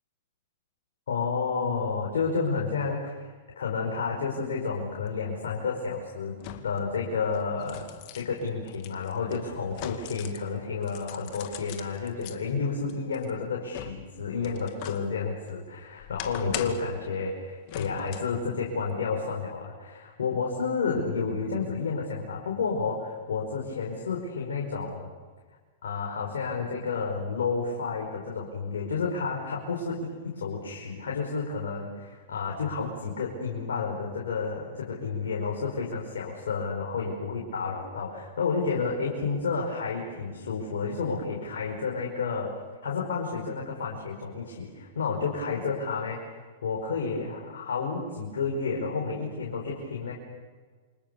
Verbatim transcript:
哦，就就很像，可能它就是这种可能两三个小时的这个这个音频嘛，然后就重复听，可能听了很多天啊，就觉得诶又是一样的这个曲子，一样的歌这样子，然后你就感觉哎呀，还是直接关掉算了啦。我我是有有这样子一样的想法，不过我我之前是听那种。啊、好像这个 low-fi 的这种音乐，就是它它不是一一首曲，它就是可能啊、就好几个音罢了的这个这个音乐，都是非常小声的，然后也不会打扰到。那我就觉得，诶，听着还挺舒服的，就是我可以开着那个，它是伴随着那个番茄钟一起，那我就开着它呢，我可以好几个月，然后每一天都去听呢。